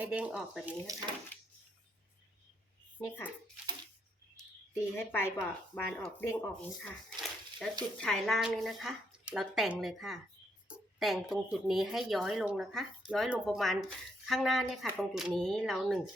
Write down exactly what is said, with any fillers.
ให้เด้งออกแบบนี้นะคะนี่ค่ะตีให้ปลายบานออกเด้งออกนี้ค่ะแล้วจุดชายล่างนี่นะคะเราแต่งเลยค่ะแต่งตรงจุดนี้ให้ย้อยลงนะคะย้อยลงประมาณข้างหน้าเนี่ยค่ะตรงจุดนี้เราหนึ่ง